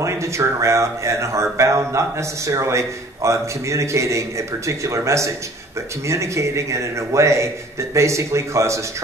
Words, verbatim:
going to turn around and are bound not necessarily on communicating a particular message, but communicating it in a way that basically causes trouble.